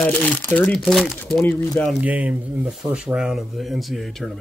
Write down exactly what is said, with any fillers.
had a thirty point, twenty rebound game in the first round of the N C double A tournament.